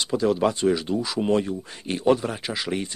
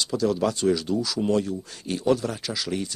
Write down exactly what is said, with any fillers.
Gospode, odbacuješ dušu moju i odvraćaš lice